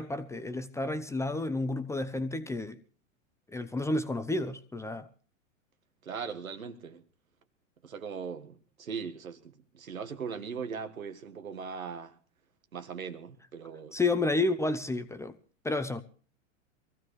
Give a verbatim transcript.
aparte, el estar aislado en un grupo de gente que en el fondo son desconocidos. O sea, Claro, totalmente. O sea, como, sí, o sea, si lo haces con un amigo ya puede ser un poco más, más ameno, ¿no? Pero sí, hombre, ahí igual sí, pero, pero eso.